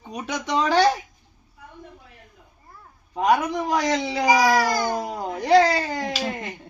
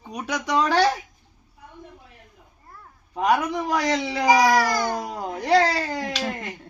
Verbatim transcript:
കൂട്ടത്തോടെ പറന്നു പോയല്ലോ.